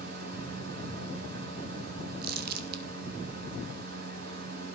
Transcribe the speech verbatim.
(no speech)